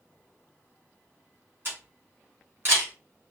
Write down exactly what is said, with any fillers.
(no speech)